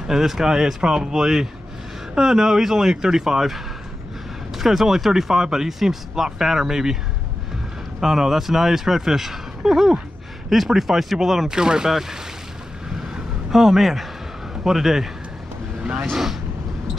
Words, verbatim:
And this guy is probably, uh, no, he's only thirty-five. This guy's only thirty-five, but he seems a lot fatter maybe. I don't know, that's a nice redfish. Woohoo! He's pretty feisty, we'll let him go right back. Oh man, what a day. Nice one.